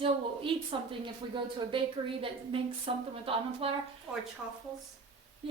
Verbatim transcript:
still will eat something if we go to a bakery that makes something with almond flour. Or chaffles.